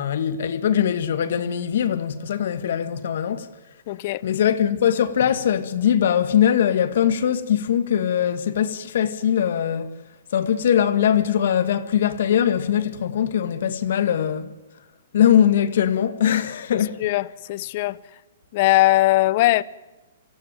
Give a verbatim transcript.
À l'époque, j'aurais bien aimé y vivre, donc c'est pour ça qu'on avait fait la résidence permanente. Okay. Mais c'est vrai qu'une fois sur place, tu te dis, bah, au final, il y a plein de choses qui font que c'est pas si facile. C'est un peu, tu sais, l'herbe est toujours vert, plus verte ailleurs, et au final, tu te rends compte qu'on n'est pas si mal euh, là où on est actuellement. C'est sûr, c'est sûr. Bah, ouais.